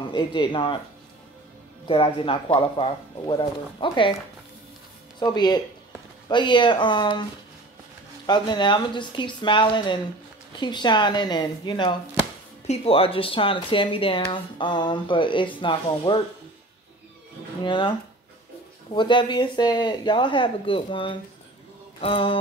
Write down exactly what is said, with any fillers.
it did not, that I did not qualify or whatever. Okay, so be it. But yeah, um, other than that, I'm gonna just keep smiling and keep shining, and you know, people are just trying to tear me down, um, but it's not gonna work, you know. With that being said, y'all have a good one. Um,